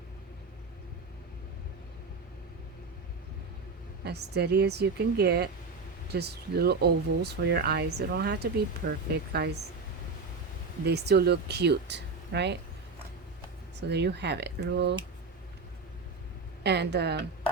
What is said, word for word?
As steady as you can get. Just little ovals for your eyes. They don't have to be perfect, guys. They still look cute, right? So there you have it. Little, and uh,